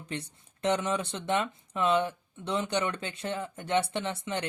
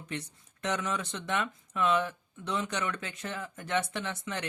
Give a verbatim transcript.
Rupees. Turnover सुद्धा दोन करोड पेक्षा जास्त नसणारे